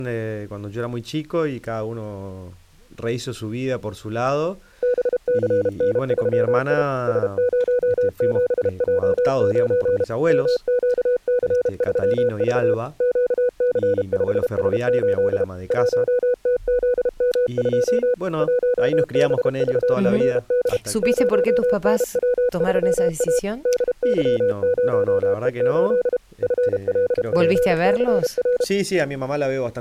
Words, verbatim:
de cuando yo era muy chico y cada uno rehizo su vida por su lado. Y, y bueno, y con mi hermana este, fuimos eh, como adoptados, digamos, por mis abuelos, este, Catalino y Alba, y mi abuelo ferroviario, mi abuela ama de casa. Y sí, bueno, ahí nos criamos con ellos toda uh-huh. la vida. ¿Supiste por qué tus papás tomaron esa decisión? Y no, no, no, la verdad que no. Este, creo ¿Volviste que... a verlos? Sí, sí, a mi mamá la veo bastante.